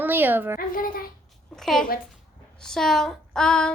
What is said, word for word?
Only over. I'm gonna die. Okay. Wait, what's... So, um...